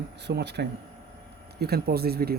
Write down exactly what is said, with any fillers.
so much time. You can pause this video.